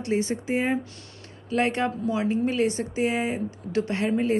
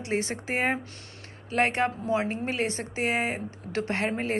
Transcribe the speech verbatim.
ले सकते हैं, लाइक आप मॉर्निंग में ले सकते हैं, दोपहर में ले